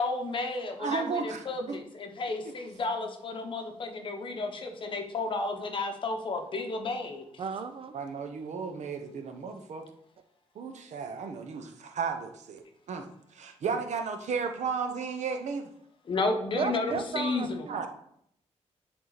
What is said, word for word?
so mad when I went in Publix and paid six dollars for the motherfucking Dorito chips and they four dollars in our store for a bigger bag. Uh-huh. I know you all mad than a motherfucker. Ooh, child, I know you was hot upset. Mm. Y'all ain't got no cherry plums in yet, neither? Nope, them no, them seasonal.